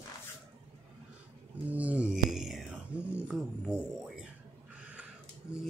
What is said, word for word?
Yeah, good boy.